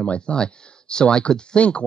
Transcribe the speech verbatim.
my thigh. So I could think